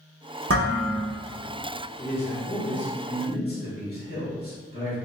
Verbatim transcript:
It is important to see the limits of these hills, but I've